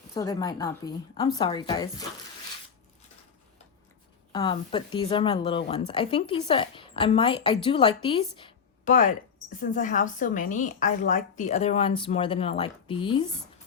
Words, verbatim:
So they might not be. I'm sorry, guys. Um, but these are my little ones. I think these are, I might, I do like these, but since I have so many, I like the other ones more than I like these.